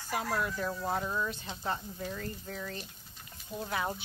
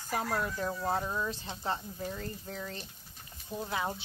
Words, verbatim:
summer, their waterers have gotten very, very full of algae.